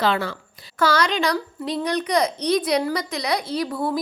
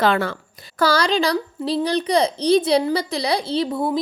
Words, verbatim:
കാണാം. കാരണം നിങ്ങൾക്ക് ഈ ജന്മത്തിൽ ഈ ഭൂമി